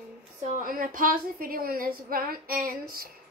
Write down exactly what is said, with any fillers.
So I'm going to pause the video when this round ends.